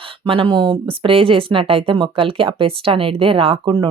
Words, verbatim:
మనము స్ప్రే చేసినట్టయితే మొక్కలకి ఆ పెస్ట్ అనేటిదే రాకుండా